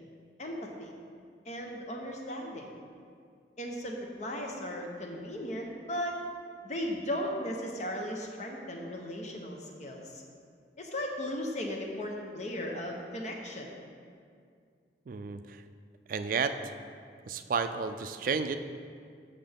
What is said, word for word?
empathy, and understanding. Instant replies are convenient, but they don't necessarily strengthen relational skills. It's like losing an important layer of connection. Mm. And yet, despite all this changes,